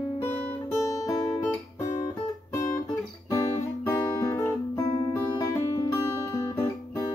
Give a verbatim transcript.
(no speech)